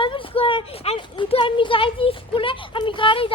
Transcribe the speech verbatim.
স্কুলে আমি গাড়ি স্কুলে আমি গাড়ি